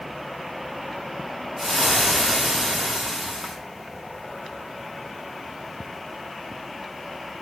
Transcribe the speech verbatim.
(no speech)